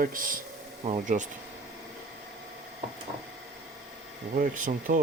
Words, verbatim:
works. I'll just work some torque.